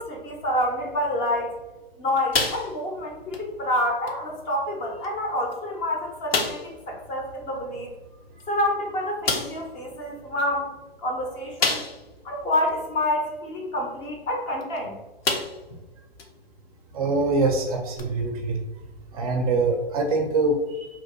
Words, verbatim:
city surrounded by lights, noise, and movement, feeling proud and unstoppable. And I also imagine celebrating success in the village, surrounded by the familiar faces, warm conversations, and quiet smiles, feeling complete and content. Uh, yes, absolutely. And uh, I think uh,